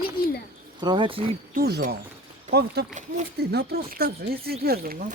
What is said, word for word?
Nie ile? Trochę, czyli dużo. O, to mów ty, no prosto, dobrze, jesteś wierzą, no.